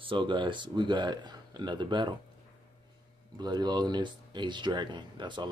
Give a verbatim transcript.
So guys, we got another battle. Bloody Logan is Ace Dragon. That's all.